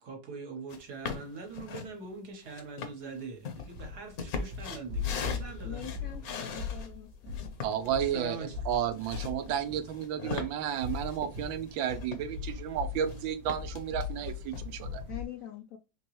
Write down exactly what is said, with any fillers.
کاپوی آورد شهرونده رو بدن به اون که شهرونده رو زده دیگه، به حرفش گوش ندن دیگه. آقای آرمان شما دنگتو میدادی به من، من مافیا نمیکردی. ببین چجوری مافیا روز یک دانشون میرفت اینا افلیج میشدن. علیرام